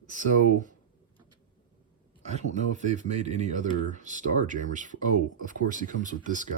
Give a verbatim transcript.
So, I don't know if they've made any other Starjammers. Oh, of course he comes with this guy.